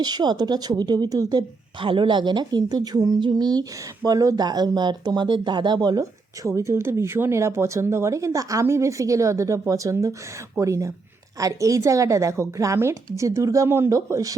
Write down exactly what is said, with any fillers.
অতটা ছবি টবি তুলতে ভালো লাগে না, কিন্তু ঝুমঝুমি বলো তোমাদের দাদা বলো ছবি তুলতে ভীষণ এরা পছন্দ করে, কিন্তু আমি বেসিক্যালি অতটা পছন্দ করি না। আর এই জায়গাটা দেখো, গ্রামের যে দুর্গা মণ্ডপ